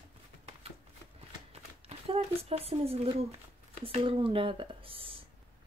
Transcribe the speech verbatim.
I feel like this person is a little is a little nervous.